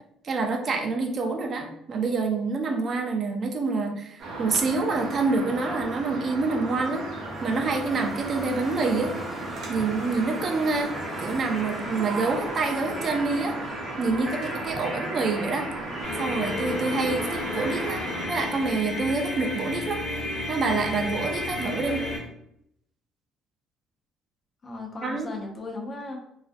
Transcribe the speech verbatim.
cái là nó chạy nó đi trốn rồi đó, mà bây giờ nó nằm ngoan rồi nè. Nói chung là một xíu mà thân được với nó là nó nằm im, nó nằm ngoan lắm, mà nó hay cái nằm cái tư thế bánh mì á, nhìn nhìn nó cưng ha, kiểu nằm mà, mà giấu cái tay giấu cái chân đi á, nhìn như cái cái, cái ổ bánh mì vậy đó. Xong rồi tôi tôi hay thích vỗ đít lắm, với lại con mèo nhà tôi thích được vỗ đít lắm, nó bà lại bà vỗ đít nó thử đi. Thôi con giờ nhà tôi không có